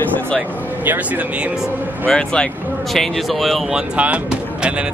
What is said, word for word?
It's like, you ever see the memes where it's like changes oil one time and then it's